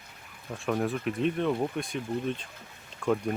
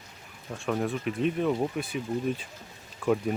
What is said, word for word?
Так що внизу під відео в описі будуть координати.